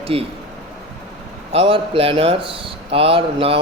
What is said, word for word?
T. Our planners are now